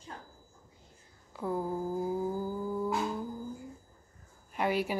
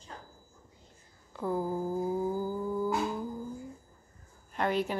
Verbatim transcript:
Oh. How are you going to